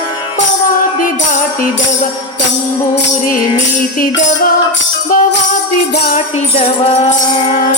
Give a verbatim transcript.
ಭವಾಬ್ದಿ ದಾಟಿದವ ತಂಬೂರಿ ಮೀಟಿದವ ಭವಾಬ್ದಿ ದಾಟಿದವ